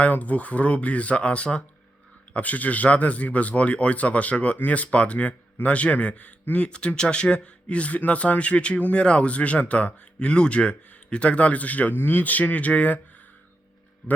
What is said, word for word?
Mają dwóch wróbli za asa, a przecież żaden z nich bez woli Ojca waszego nie spadnie na ziemię. W tym czasie i na całym świecie umierały zwierzęta i ludzie i tak dalej, co się działo. Nic się nie dzieje